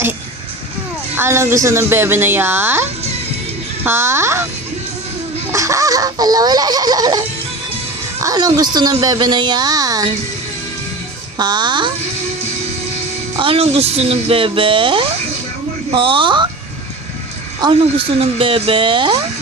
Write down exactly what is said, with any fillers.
Ay, anong gusto ng bebe na yan? Ha? Ala, wala, wala, wala. Anong gusto ng bebe na yan? Ha? Anong gusto ng bebe? Ha? Anong gusto ng bebe?